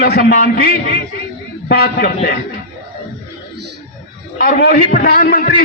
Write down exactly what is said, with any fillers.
सम्मान की बात करते हैं और वो ही प्रधानमंत्री